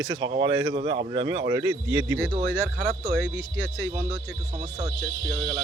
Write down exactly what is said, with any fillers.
এসে সকালবেলা এসে তোদের আপডেট আমি অলরেডি দিয়ে দিব। যেহেতু ওয়েদার খারাপ তো এই বৃষ্টি হচ্ছে এই বন্ধ হচ্ছে একটু সমস্যা হচ্ছে।